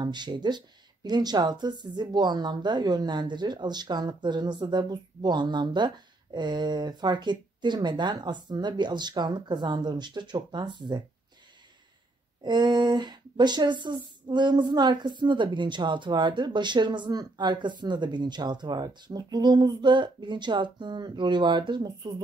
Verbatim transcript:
bir şeydir. Bilinçaltı sizi bu anlamda yönlendirir. Alışkanlıklarınızı da bu, bu anlamda e, fark ettirmeden aslında bir alışkanlık kazandırmıştır çoktan size. Ee, başarısızlığımızın arkasında da bilinçaltı vardır. Başarımızın arkasında da bilinçaltı vardır. Mutluluğumuzda bilinçaltının rolü vardır. Mutsuzluğumuzda